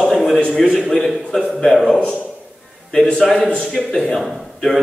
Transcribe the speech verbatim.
With his music leader Cliff Barrows, they decided to skip the hymn during